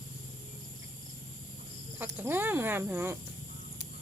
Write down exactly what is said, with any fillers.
ผักก็งามงามเหรอ